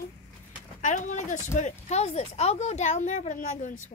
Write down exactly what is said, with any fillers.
I don't want to go swimming. How's this? I'll go down there, but I'm not going swimming.